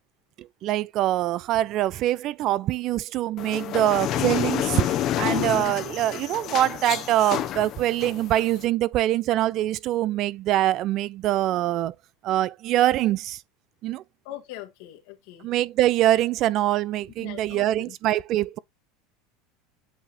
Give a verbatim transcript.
Like uh, her uh, favorite hobby used to make the quillings, and uh, l- you know what, that uh, uh, quelling, by using the quillings and all, they used to make the make the uh, earrings, you know, Okay, okay, okay. make the earrings and all, making That the okay. earrings by paper.